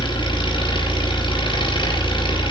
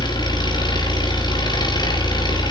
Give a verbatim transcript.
(no speech)